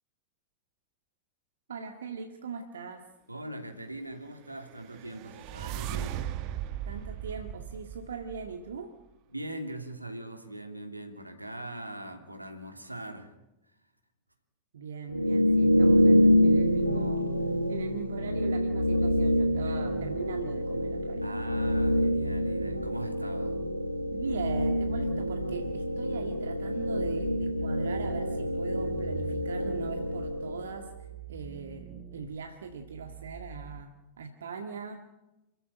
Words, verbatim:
Hola Félix, ¿cómo estás? Hola Caterina, ¿cómo estás? Tanto tiempo. Tanto tiempo, sí, súper bien. ¿Y tú? Bien, gracias a Dios, bien, bien, bien. Por acá, por almorzar. Bien, bien, sí, estamos en, en el mismo, en el mismo horario, en la misma situación. Yo estaba terminando de comer en realidad. Ah, genial, genial. ¿Cómo has estado? Bien, te molesto porque estoy ahí tratando de, de cuadrar a ver si puedo planificar de una vez por todas eh, el viaje que quiero hacer a, a España.